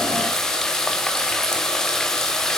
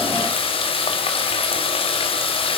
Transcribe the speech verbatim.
(no speech)